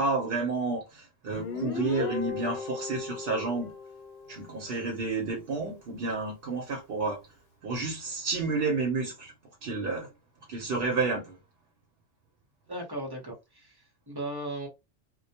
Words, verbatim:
pas vraiment euh, courir ni bien forcer sur sa jambe, tu me conseillerais des, des pompes ou bien comment faire pour, euh, pour juste stimuler mes muscles pour qu'ils euh, pour qu'ils se réveillent un peu? D'accord, d'accord. Ben,